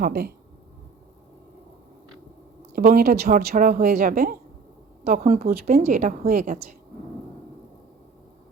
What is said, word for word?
হবে এবং এটা ঝরঝরা হয়ে যাবে, তখন বুঝবেন যে এটা হয়ে গেছে।